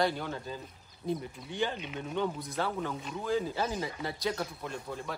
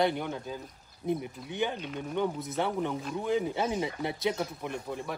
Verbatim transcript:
Niona tena nimetulia, nimenunua mbuzi zangu na nguruwe, yani nacheka tu pole pole, but